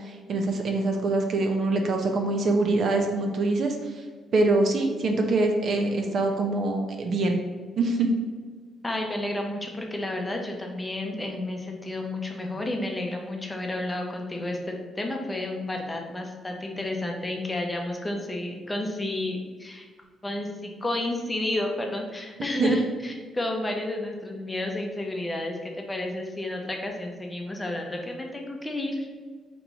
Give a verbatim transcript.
en esas, en esas cosas que a uno le causa como inseguridades, como tú dices, pero sí, siento que he, he estado como eh, bien. Ay, me alegra mucho porque la verdad yo también eh, me he sentido mucho mejor y me alegra mucho haber hablado contigo de este tema. Fue en verdad bastante interesante en que hayamos consi- consi- consi- coincidido, perdón, con varios de nuestros miedos e inseguridades. ¿Qué te parece si en otra ocasión seguimos hablando? Que me tengo que ir.